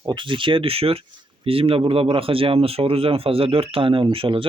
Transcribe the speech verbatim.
otuz ikiye düşüyor. Bizim de burada bırakacağımız horoz en fazla dört tane olmuş olacak.